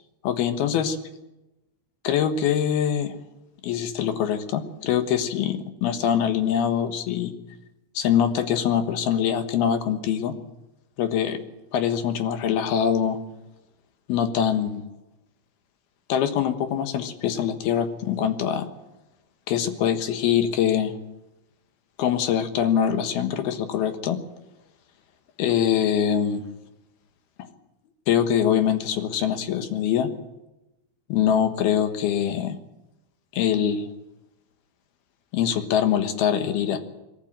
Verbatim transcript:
Ok, entonces creo que hiciste lo correcto. Creo que si no estaban alineados y se nota que es una personalidad que no va contigo, creo que pareces mucho más relajado, no tan, tal vez con un poco más en los pies en la tierra en cuanto a qué se puede exigir, qué, cómo se debe actuar en una relación. Creo que es lo correcto. Eh, creo que obviamente su reacción ha sido desmedida. No creo que el insultar, molestar, herir a